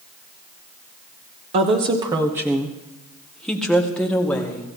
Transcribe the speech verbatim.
Others approaching, he drifted away.